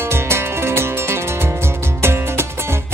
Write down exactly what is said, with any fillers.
(no speech)